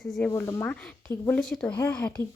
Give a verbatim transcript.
যে বললো মা ঠিক বলেছি তো? হ্যাঁ হ্যাঁ ঠিক